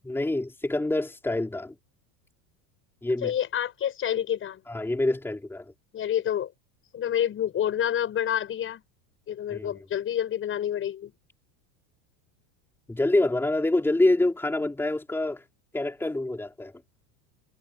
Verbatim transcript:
नहीं, सिकंदर स्टाइल दाल। ये अच्छा, मैं ये आपके स्टाइल की दाल। हाँ, ये मेरे स्टाइल की दाल है। यार ये तो इसने तो मेरी भूख और ज्यादा बढ़ा दिया। ये तो मेरे को अब हम्म जल्दी जल्दी बनानी पड़ेगी। जल्दी मत बनाना, देखो जल्दी ये जो खाना बनता है उसका कैरेक्टर लूज हो जाता है।